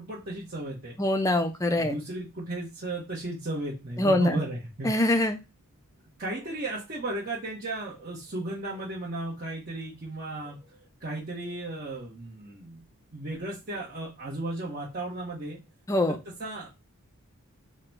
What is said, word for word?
पण तशीच चव येते. हो ना, हो. खरं आहे. दुसरी कुठेच अ, तशी चव येत नाही. हो ना. बरोबर आहे. काहीतरी असते बरं का त्यांच्या अ, सुगंधामध्ये म्हणावं काहीतरी किंवा काहीतरी अ, अं, वेगळंच त्या अ, आजूबाजूच्या वातावरणामध्ये तर हो. तसा